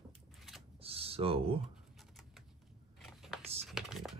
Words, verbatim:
So let's see here.